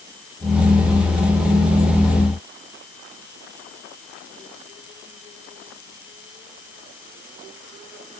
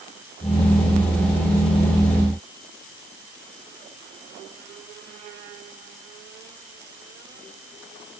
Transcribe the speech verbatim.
(no speech)